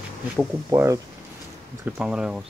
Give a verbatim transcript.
И покупают, если понравилось.